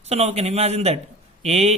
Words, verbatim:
So now we can imagine that A